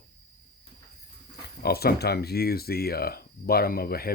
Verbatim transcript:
I'll sometimes use the uh, bottom of a heavy